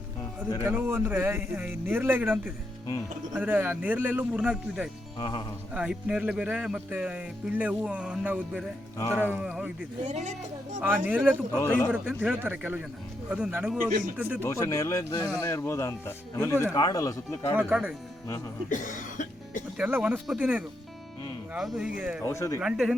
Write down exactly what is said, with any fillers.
ಅದು ಕೆಲವು ಅಂದ್ರೆ ನೇರಳೆ ಗಿಡ ಅಂತಿದೆ, ಅಂದ್ರೆ ಆ ನೇರಳೆಲ್ಲೂ ಮೂರ್ನಾಲ್ಕು ವಿಧ ಆಯ್ತು. ಹಿಪ್ ನೇರಳೆ ಬೇರೆ ಮತ್ತೆ ಪಿಳ್ಳೆ ಹೂ ಹಣ್ಣಾಗೋದು ಬೇರೆ, ಆ ಥರ ಇದ್ದಿದೆ. ಆ ನೇರಳೆ ತುಪ್ಪ ಕೈ ಬರುತ್ತೆ ಅಂತ ಹೇಳ್ತಾರೆ ಕೆಲವು ಜನ. ಅದು ನನಗೂ ಅದು ಇಂಥದ್ದೇ ತುಪ್ಪ ಇರ್ಬೋದಾ ಅಂತ. ಕಾಡಿದೆ ಮತ್ತೆಲ್ಲ ವನಸ್ಪತಿನೇ ಇದು, ಯಾವುದು ಹೀಗೆ ಪ್ಲಾಂಟೇಶನ್